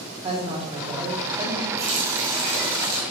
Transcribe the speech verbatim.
Also noch mal.